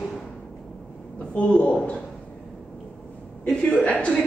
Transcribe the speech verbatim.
the full load. If you actually